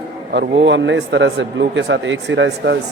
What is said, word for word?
और वो हमने इस तरह से ब्लू के साथ एक सिरा इसका